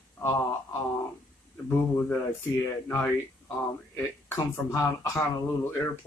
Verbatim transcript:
uh, um, Boo Boo that I feed at night. Um, it come from Honolulu Airport.